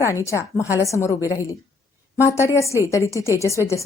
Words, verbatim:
राणीच्या महालासमोर उभी राहिली. म्हातारी असली तरी ती तेजस्वी दिसत